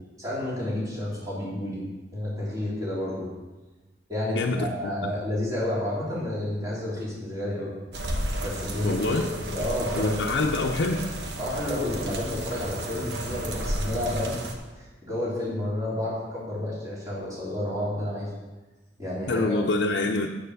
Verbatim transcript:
ساعات ممكن اجيب شباب صحابي يجوا لي، آه، تغيير كده برضو، يعني جامد بتبقى الموضوع ده. لذيذه قوي عامه. الجهاز رخيص مش غالي قوي، بس الظروف والله اه بتبقى- وفعال بقى وحلو. اه حلو قوي. بعدين بتفرج على فيلم كده بحس ان انا جوه الفيلم، وانا بعرف اكبر بقى الشاشه واصغرها واقعد العب. يعني حلو حاجه. الموضوع ده، يعني